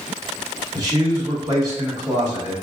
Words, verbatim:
The shoes were placed in a closet